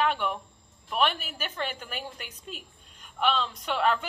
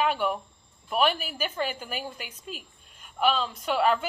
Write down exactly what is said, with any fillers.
Chicago. But only thing different is the language they speak. Um, so I really